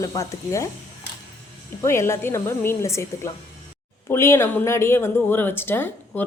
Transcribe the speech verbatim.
பார்த்துக்குங்க. இப்போ எல்லாத்தையும் நம்ம மீனில் சேர்த்துக்கலாம். புளியை நான் முன்னாடியே வந்து ஊற வச்சுட்டேன். ஒரு